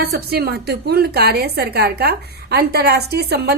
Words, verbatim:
सबसे महत्वपूर्ण कार्य सरकार का अंतर्राष्ट्रीय संबंध